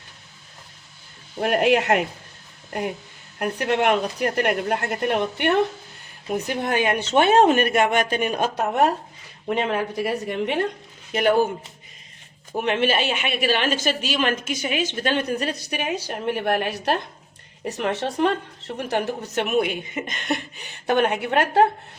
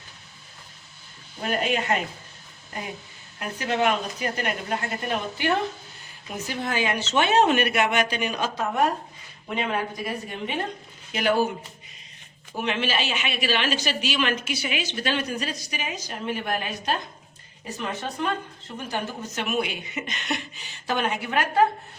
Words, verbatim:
ولا اي حاجه اهي. هنسيبها بقى نغطيها تاني، اجيب لها حاجه تاني اغطيها ونسيبها يعني شويه ونرجع بقى تاني نقطع بقى ونعمل على البوتاجاز جنبنا. يلا قومي قومي اعملي اي حاجه كده. لو عندك شد دقيق وما عندكيش عيش، بدل ما تنزلي تشتري عيش اعملي بقى العيش ده، اسمه عيش اسمر. شوفوا انتوا عندكم بتسموه ايه. طب انا هجيب رده